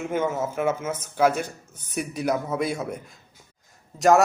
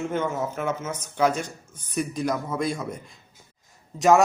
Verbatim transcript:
এবং আপনার আপনার কাজের সিদ্ধি লাভ হবেই হবে। যারা